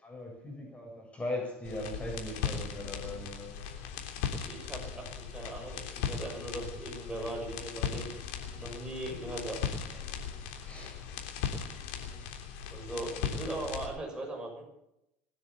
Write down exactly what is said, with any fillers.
Alle Physiker aus der Schweiz, die am Zeichenmikroskop dabei sind. Ich habe absolut keine Ahnung. Ich weiß einfach nur, dass es irgendwer war, den ich noch nie gehört habe. So, ich will aber mal anteils weitermachen.